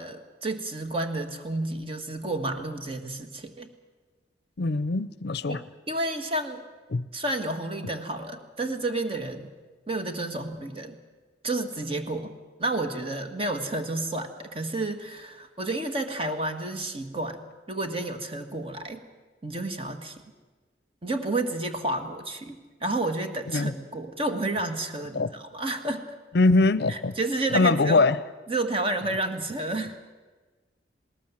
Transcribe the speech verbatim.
最直观的冲击就是过马路这件事情。嗯，怎么说？因为像虽然有红绿灯好了，但是这边的人没有在遵守红绿灯，就是直接过。那我觉得没有车就算了，可是我觉得因为在台湾就是习惯，如果今天有车过来，你就会想要停，你就不会直接跨过去，然后我就会等车过，就我不会让车，你知道吗？嗯哼，全世界他们不会，只有台湾人会让车。